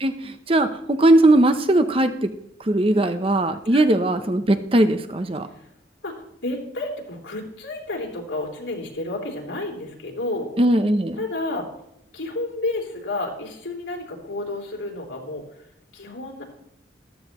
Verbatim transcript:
え、じゃあ、他にそのまっすぐ帰ってくる以外は、家ではそのべったりですか？じゃあ。まあ、べったりってこうくっついたりとかを常にしてるわけじゃないんですけど、ええええ。ただ、基本ベースが一緒に何か行動するのがもう基本な